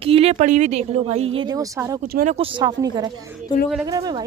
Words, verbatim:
कीले पड़ी हुई देख लो भाई, ये देखो सारा कुछ मैंने कुछ साफ नहीं करा है, तो लोग लग रहा है भाई